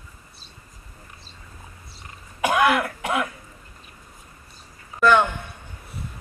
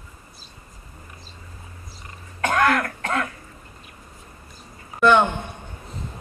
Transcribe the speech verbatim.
Down.